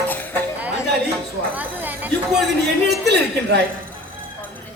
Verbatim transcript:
இப்பொழுது நீ என்னிடத்தில் இருக்கின்றாய்.